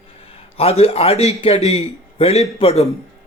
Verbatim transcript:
அது அடிக்கடி வெளிப்படும்.